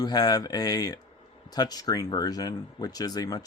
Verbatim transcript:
You have a touchscreen version, which is a much